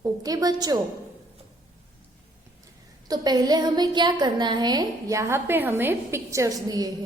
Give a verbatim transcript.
okay बच्चों, तो पहले हमें क्या करना है, यहाँ पे हमें पिक्चर्स दिए हैं,